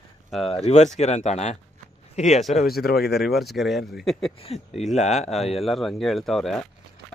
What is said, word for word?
Reverse ಕೆರೆ ಅಂತಾನೆ ಈ ಹೆಸರು ವಿಚಿತ್ರವಾಗಿದೆ. ರಿವರ್ಸ್ ಕೆರೆ ಏನ್ರಿ? ಇಲ್ಲ, ಎಲ್ಲರೂ ಹಂಗೆ ಹೇಳ್ತಾವ್ರೆ.